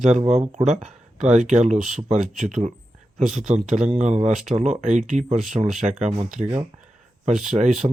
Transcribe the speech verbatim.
చంద్రబాబు కూడా రాజకీయాల్లో సుపరిచితుడు. ప్రస్తుతం తెలంగాణ రాష్ట్రంలో ఐటీ పరిశ్రమల శాఖ మంత్రిగా పరిశ్ర